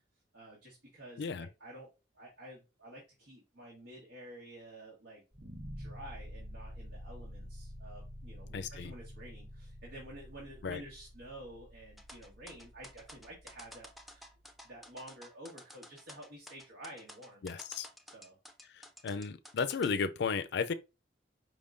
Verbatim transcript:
uh, just because Yeah. I I don't I I I like to keep my mid area, like, dry and not in the elements, uh, you know, I especially see. when it's raining, and then when it when it when Right. there's snow and, you know, rain, I definitely like to have that that longer overcoat just to help me stay dry and warm. Yes. So And that's a really good point. I think